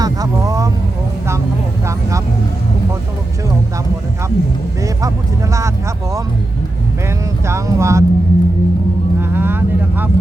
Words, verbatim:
ครับผมองค์ดำครับองค์ดำครับทุกคนต้องลงชื่อองค์ดำหมดนะครับมีพระพุทธชินราชครับผมเป็นจังหวัดนะฮะนี่นะครับ